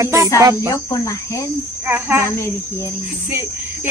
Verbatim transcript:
Salió con la gente. Ajá. Ya me dijeron. Sí.